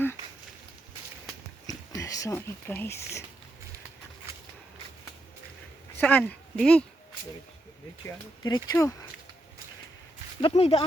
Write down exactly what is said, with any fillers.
Sorry guys. Saan? Dini? Diretso. Ba't may daan?